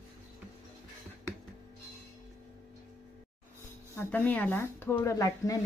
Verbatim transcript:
आता मी याला थोडं लाटण्याने